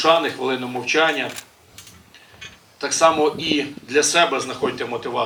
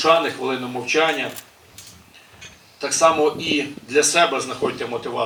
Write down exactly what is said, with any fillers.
шани, хвилину мовчання. Так само і для себе знаходьте мотивацію.